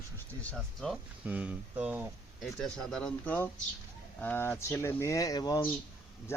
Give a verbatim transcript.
সৃষ্টিশাস্ত্র। তো এটা সাধারণত ছেলে মেয়ে এবং